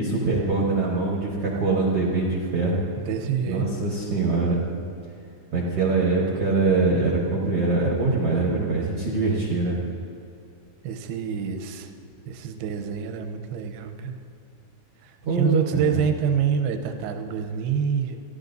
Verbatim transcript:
super bonder na mão, de ficar colando bebê de ferro. Desse jeito. Nossa senhora. Naquela época era, era, era, era bom demais, era bom demais. A gente se divertia, né? Esses, esses desenhos eram muito legais, cara. Tinha uns outros desenhos também, velho. Tartarugas Ninja.